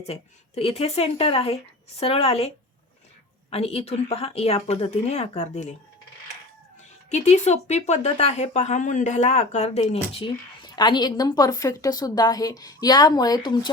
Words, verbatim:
तर इथे सेंटर आहे, सरळ आले आणि इथून पहा या पद्धतीने आकार दिले. किती सोपी पद्धत आहे पहा मुंड्याला आकार देण्याची आणि एकदम परफेक्ट सुद्धा आहे. यामुळे तुमच्या